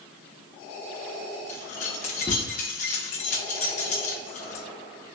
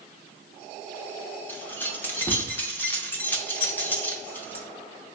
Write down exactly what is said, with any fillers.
(no speech)